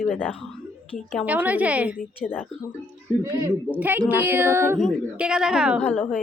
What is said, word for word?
দিবে দেখো কি কেমন হয়েছে দিচ্ছে দেখো। Thank you. কে দেখাও ভালো হয়ে